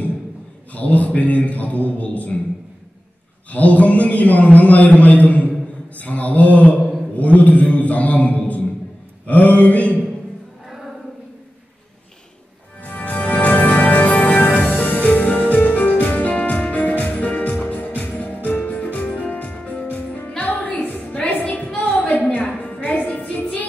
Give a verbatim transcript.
халық менен татуу болсын. Халқымның иманынан айырмайтын саңалы ойы түзу заман болсын. Әмин.